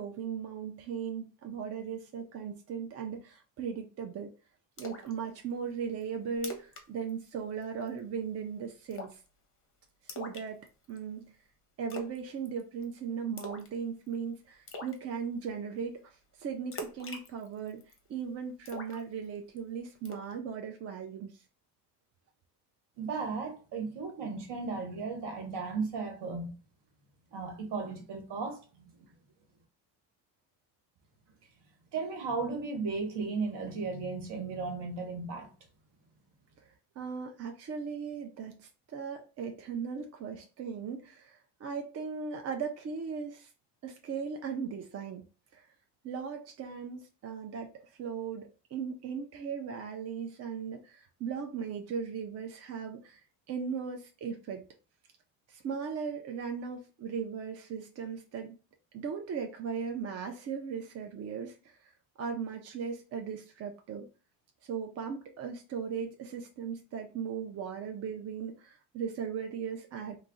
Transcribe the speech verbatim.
Moving mountain border is uh, constant and predictable, like much more reliable than solar or wind in the sense. So that mm elevation difference in the mountains means you can generate significant power even from a relatively small water volumes. But uh, you mentioned earlier that dams have um, uh, ecological cost. Tell me, how do we weigh clean energy against environmental impact? Uh, actually, that's the eternal question. I think uh, the key is scale and design. Large dams uh, that flood in entire valleys and block major rivers have enormous effect. Smaller runoff river systems that don't require massive reservoirs are much less uh, disruptive. So, pumped uh, storage systems that move water between reservoirs at